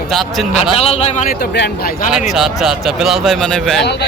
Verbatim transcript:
যাচ্ছেন মেলা। বেলাল ভাই মানে তো ব্র্যান্ড ভাই, জানেন? আচ্ছা আচ্ছা আচ্ছা, বেলাল ভাই মানে ব্র্যান্ড।